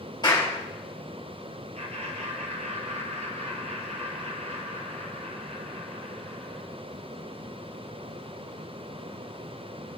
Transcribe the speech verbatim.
(no speech)